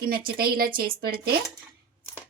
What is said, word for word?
నచ్చితే ఇలా చేసి పెడితే